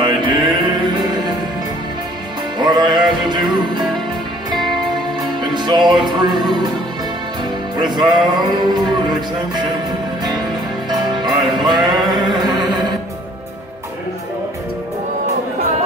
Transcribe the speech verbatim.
I did what I had to do and saw it through without exemption. I planned